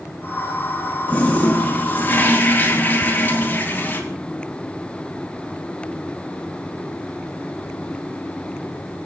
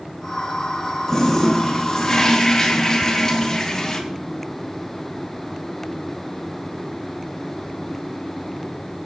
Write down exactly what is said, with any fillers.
(no speech)